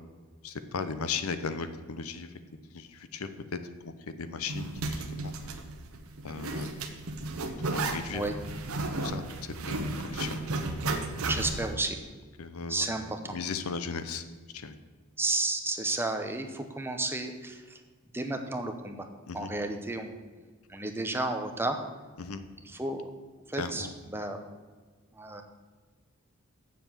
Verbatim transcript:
Je sais pas, des machines avec la nouvelle technologie, avec les technologies du futur, peut-être qu'on crée des machines qui justement, heu, vont réduire Oui, tout ça, toute cette, heu, pollution. j'espère aussi. Donc, heu, C'est voilà, important. miser sur la jeunesse, je dirais. C'est ça et il faut commencer dès maintenant le combat. Mmh En mh. réalité, on on est déjà en retard. Mmh mh. Il faut en fait, Clairement. bah, heu